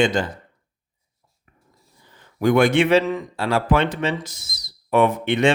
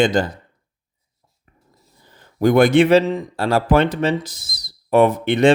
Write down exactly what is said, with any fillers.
We were given an appointment of eleven